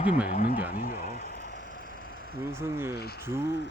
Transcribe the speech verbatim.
여기만 있는 게 아니죠. 의성의 주